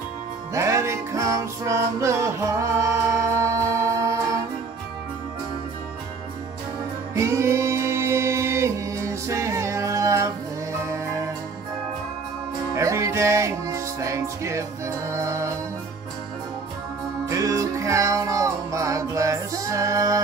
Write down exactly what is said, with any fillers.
that it comes from the heart. He's in love there. Every day is Thanksgiving to count all my blessings.